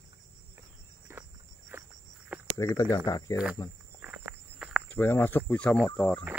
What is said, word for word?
Jadi kita jalan kaki ya teman, supaya masuk bisa motor.